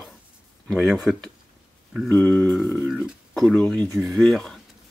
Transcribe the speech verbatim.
Vous voyez en fait le, le coloris du vert